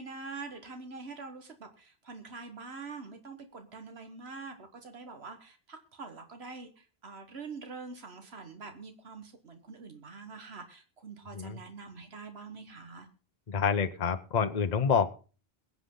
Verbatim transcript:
นะหรือทำยังไงให้เรารู้สึกแบบผ่อนคลายบ้างไม่ต้องไปกดดันอะไรมากแล้วก็จะได้แบบว่าพักผ่อนแล้วก็ได้รื่นเริงสังสรรค์แบบมีความสุขเหมือนคนอื่นบ้างอะค่ะคุณพอจะอือฮึแนะนำให้ได้บ้างไหมคะได้เลยครับก่อนอื่นต้องบอก